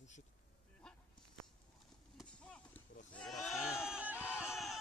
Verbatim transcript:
Push it.